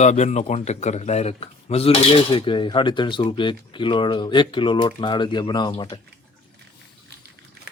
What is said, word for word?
આ બેનનો કોન્ટેક્ટ કરે ડાયરેક્ટ. મજૂરી લે છે કે સાડી ત્રણસો રૂપિયા એક કિલો એક કિલો લોટના અડદિયા બનાવવા માટે.